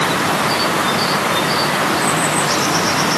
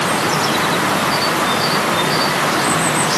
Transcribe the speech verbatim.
(no speech)